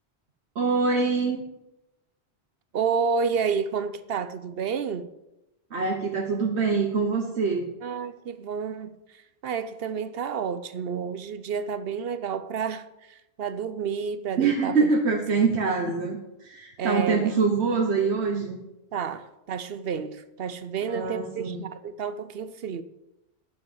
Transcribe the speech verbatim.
Oi! Oi, e aí, como que tá? Tudo bem? Ai, aqui tá tudo bem, e com você? Ah, que bom. Ah, aqui também tá ótimo. Hoje o dia tá bem legal para para dormir, para deitar, para Pra ficar em descansar. casa. Tá um tempo É, chuvoso aí hoje? tá, tá chovendo. Tá chovendo, é Ah, tempo sim. fechado e tá um pouquinho frio.